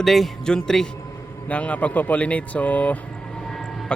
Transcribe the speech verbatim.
Today, June three ng uh, pagpo-pollinate. So